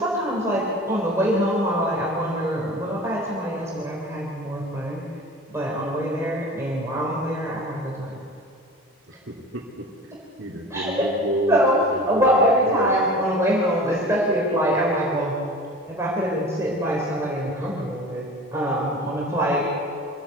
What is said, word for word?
Sometimes, like, on the way home, I like I wonder, well, if I had somebody else, would I have had more fun? But on the way there and while I'm there, I have a good time. You just get on board. So, uh, well, every time on the way home, especially a flight, I'm like, well, if I could have been sitting by somebody I'm comfortable with um, on the flight,